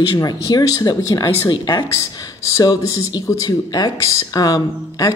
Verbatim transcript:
equation right here so that we can isolate x. So this is equal to x, um, x